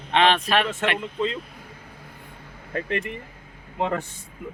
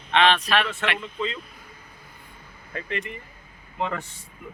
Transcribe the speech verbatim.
Ah, sa... Sa unang kuyo. Ay, pwede. Maras.